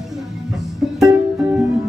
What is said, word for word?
(no speech)